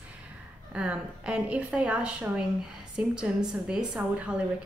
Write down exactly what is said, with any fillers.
Um, and if they are showing symptoms of this, I would highly recommend